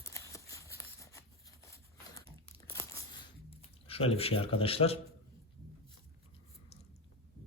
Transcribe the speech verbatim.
Şöyle bir şey arkadaşlar.